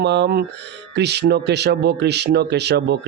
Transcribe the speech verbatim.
মাম Krishna Keshab Krishna Keshab